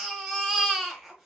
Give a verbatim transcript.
(no speech)